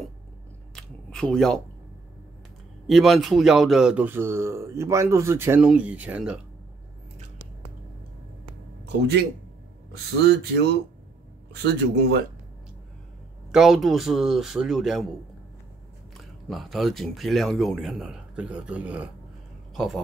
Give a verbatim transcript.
出妖，一般出妖的都是一般都是乾隆以前的。口径十九十九公分，高度是十六点五，那它是锦皮亮幼年的了，这个这个画法。